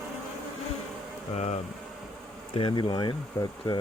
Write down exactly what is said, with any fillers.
um, dandelion, but uh,